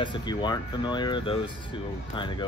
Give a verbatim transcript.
If you aren't familiar, those two kind of go